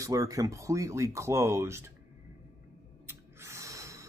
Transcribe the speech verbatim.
Chrysler completely closed